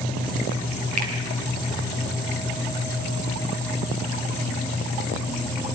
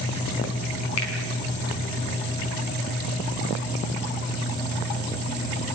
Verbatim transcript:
(no speech)